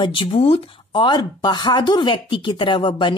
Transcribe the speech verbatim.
मजबूत और बहादुर व्यक्ति की तरह वह बने।